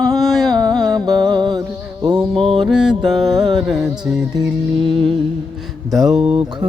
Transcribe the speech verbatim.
আয়াবার ওমর দারাজ দিল দাও